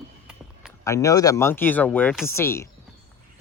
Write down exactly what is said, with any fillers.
I know that monkeys are weird to see.